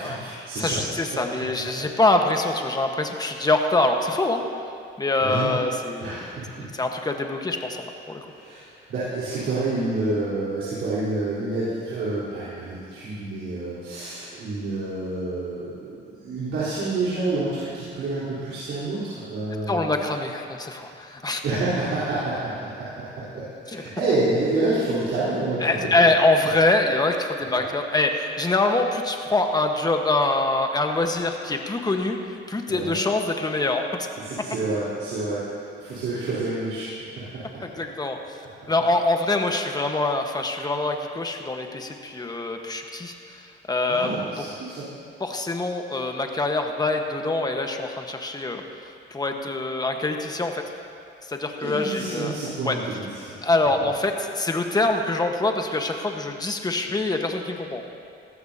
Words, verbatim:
Ça, je sais ça, mais j'ai j'ai pas l'impression, tu vois, j'ai l'impression que je suis déjà en retard, alors que c'est faux, hein. Mais euh, c'est c'est un truc à débloquer, je pense, enfin, pour le coup. Bah, c'est quand même une, heu, c'est quand même une, une habi heu, pas une habitude, mais heu, une, heu, une passion déjà ou un truc qui plaît un peu plus qu'un autre, Ça, on heu l'a cramé, donc c'est faux. Hey, il y en a qui font des carrières dans la Eh, c eh, en vrai, il y en a qui font des barricades. Eh, généralement, plus tu prends un job, un un loisir qui est plus connu, plus tu as de Ouais, chances d'être le meilleur. c'est c'est vrai, c'est vrai. Faut se choisir une niche. Exactement. Non, en en vrai, moi, je suis vraiment un enfin, je suis vraiment un geeko, je suis dans les P C depuis, heu, depuis que je suis petit. Ah, Heu, donc c'est ça. forcément, heu, ma carrière va être dedans et là, je suis en train de chercher, heu, pour être, heu, un qualiticien, en fait. C'est-à-dire que là, j'ai une, Qualiticien, c'est heu quoi ouais. déjà? Alors, en fait, c'est le terme que j'emploie parce qu'à chaque fois que je dis ce que je fais, il y a personne qui me comprend.